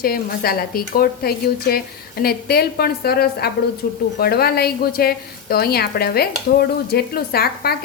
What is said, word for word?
છે, મસાલાથી કોટ થઈ ગયું છે અને તેલ પણ સરસ આપણું છૂટું પડવા લાગ્યું છે. તો અહીંયા આપણે હવે થોડું જેટલું શાક પાકે